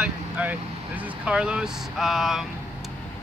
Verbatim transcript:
Alright, this is Carlos. Um,